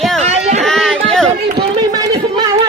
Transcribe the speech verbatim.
Ayo, ayo. Ibu manis semangat.